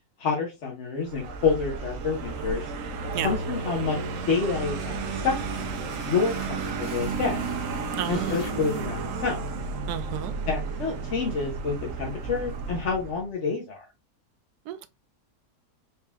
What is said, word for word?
Hotter summers and colder, darker winters Yeah. comes from how much daylight and sunlight your temperature will get as Earth Oh. goes around the sun. Uh-huh. That tilt changes both the temperature and how long the days are.